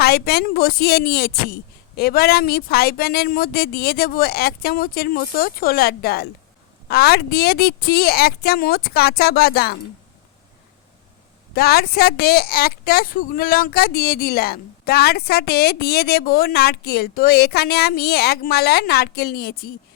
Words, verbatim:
Fry pan বসিয়ে নিয়েছি। এবার আমি ফ্রাই প্যানের মধ্যে দিয়ে দেব এক চামচের মতো ছোলার ডাল, আর দিয়ে দিচ্ছি এক চামচ কাঁচা বাদাম, তার সাথে একটা শুকনো লঙ্কা দিয়ে দিলাম, তার সাথে দিয়ে দেব নারকেল। তো এখানে আমি এক মালা নারকেল নিয়েছি।